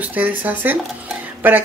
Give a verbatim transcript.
ustedes hacen para